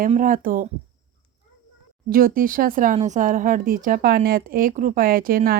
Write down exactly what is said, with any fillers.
कायम राहतो. ज्योतिषशास्त्रानुसार हळदीच्या पाण्यात एक रुपयाचे नाणे